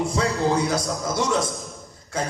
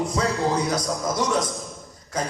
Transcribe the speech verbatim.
fuego y las ataduras